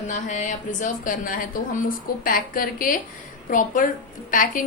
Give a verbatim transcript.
करना है या प्रिजर्व करना है तो हम उसको पैक करके प्रॉपर पैकिंग